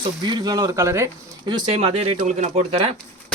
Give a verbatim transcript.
So பியூட்டிஃபுல்லான ஒரு colour. இது சேம் அதே ரேட் உங்களுக்கு நான் போட்டு தரேன்.